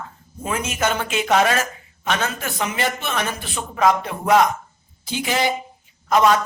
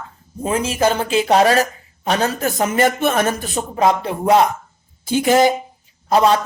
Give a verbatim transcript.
मोहिनी कर्म के कारण अनंत सम्यक अनंत सुख प्राप्त हुआ। ठीक है, अब